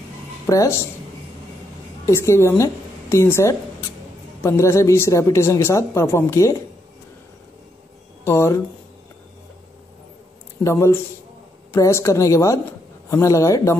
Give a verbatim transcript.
Press, इसके भी हमने तीन सेट पंद्रह से बीस रेपिटेशन के साथ परफॉर्म किए। और डंबल प्रेस करने के बाद हमने लगाए डंबल